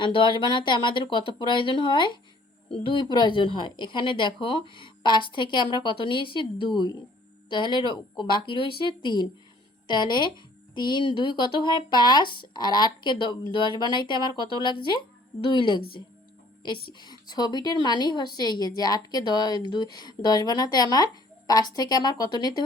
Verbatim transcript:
দশ বানাতে আমাদের কত প্রয়োজন হয়? দুই প্রয়োজন হয়। এখানে দেখো পাঁচ থেকে আমরা কত নিয়েছি? দুই, তাহলে বাকি রয়েছে তিন। তাহলে তিন দুই কত হয়? পাঁচ, আর আটকে দশ বানাইতে আমার কত লাগছে? দুই লাগছে। এই ছবিটার মানেই হচ্ছে এই যে আটকে দুই দশ বানাতে আমার পাঁচ থেকে আমার কত নিতে